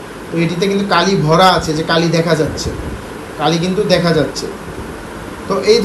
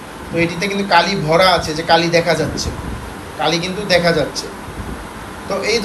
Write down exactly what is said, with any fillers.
তো এটিতে কিন্তু কালি ভরা আছে, যে কালি দেখা যাচ্ছে, কালি কিন্তু দেখা যাচ্ছে। তো এই